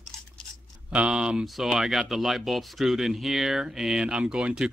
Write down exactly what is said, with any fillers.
Um, so I got the light bulb screwed in here, and I'm going to